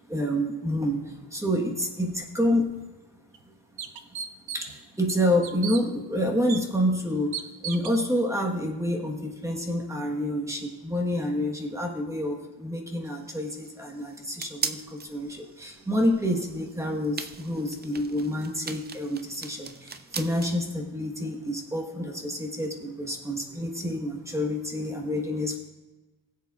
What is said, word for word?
um, room. So it's it's come it's a you know uh, when it comes to, and also have a way of influencing our relationship. Money and relationship have a way of making our choices and our decisions when it comes to relationship. Money plays significant roles, roles in romantic um, decision. Financial stability is often associated with responsibility, maturity, and readiness